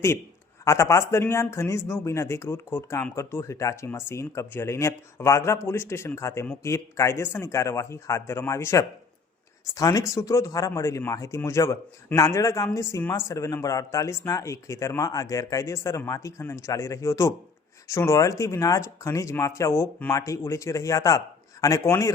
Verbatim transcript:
Tip આ તપાસ દરમિયાન ખનીજનું બિનઅધિકૃત ખોદકામ કરતું હિટાચી મશીન કબજે લઈને વાગરા પોલીસ સ્ટેશન ખાતે મૂકી કાયદેસરની કાર્યવાહી હાથ ધરવામાં આવી છે। સ્થાનિક સૂત્રો દ્વારા મળેલી માહિતી મુજબ નાંદેડા ગામની સીમા સર્વે નંબર અડતાલીસના એક ખેતરમાં આ ગેરકાયદેસર માટી ખનન ચાલી રહ્યું હતું। શું રોયલ્ટી વિના જ ખનીજ માફિયાઓ માટી ઉલેચી રહ્યા હતા અને કોની